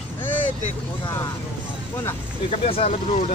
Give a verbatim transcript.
Eh, dekona. Mana? Eh, kamiasa lebih dulu.